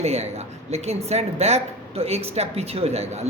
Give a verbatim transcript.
ले आएगा, लेकिन सेंड बैक तो एक स्टेप पीछे हो जाएगा।